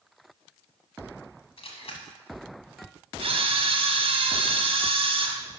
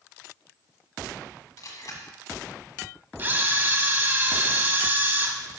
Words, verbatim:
(no speech)